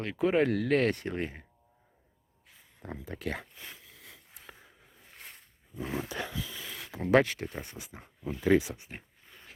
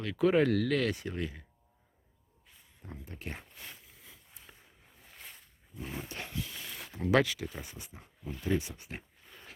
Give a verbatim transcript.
І куролесили. Там таке. От. Бачите, та сосна? Вон три сосни.